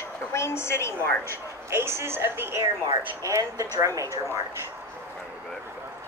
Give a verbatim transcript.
The Wayne City March, Aces of the Air March, and the Drum Major March.